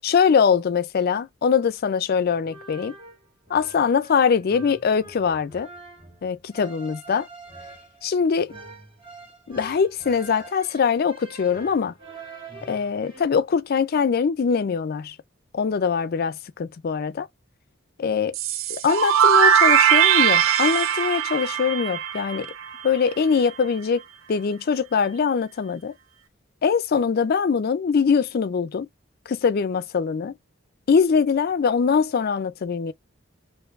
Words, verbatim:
Şöyle oldu mesela, onu da sana şöyle örnek vereyim. Aslanla Fare diye bir öykü vardı e, kitabımızda. Şimdi hepsine zaten sırayla okutuyorum ama e, tabii okurken kendilerini dinlemiyorlar. Onda da var biraz sıkıntı bu arada. E, Anlattırmaya çalışıyorum yok. Anlattırmaya çalışıyorum yok. Yani böyle en iyi yapabilecek dediğim çocuklar bile anlatamadı. En sonunda ben bunun videosunu buldum. Kısa bir masalını. İzlediler ve ondan sonra anlatabilmeyi.